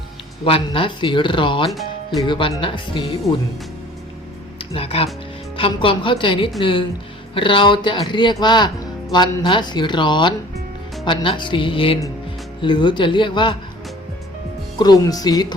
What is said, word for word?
วรรณสีร้อนหรือวรรณสีอุ่นนะครับทำความเข้าใจนิดนึงเราจะเรียกว่าวรรณสีร้อนวรรณสีเย็นหรือจะเรียกว่ากลุ่มสี